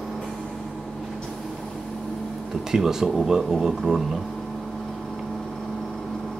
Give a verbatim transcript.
The teeth was so over overgrown, no?